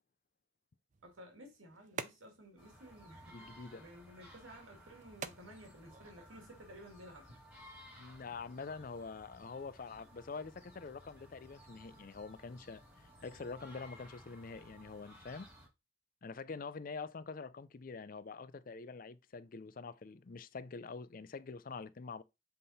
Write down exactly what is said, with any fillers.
اكتر ميسي يا معلم، ميسي اصلا ميسي من الجديده من من كاس العالم ألفين وثمانية بالنسبه لي ألفين وستة تقريبا بيلعب. لا عامة هو هو فعلا، بس هو لسه كسر الرقم ده تقريبا في النهائي، يعني هو ما كانش هيكسر الرقم ده لو ما كانش وصل النهائي، يعني هو انت فاهم. انا فاكر ان هو في النهائي اصلا كسر ارقام كبيره، يعني هو بقى اكتر تقريبا لعيب سجل وصنع في ال... مش سجل او يعني سجل وصنع الاثنين مع بعض.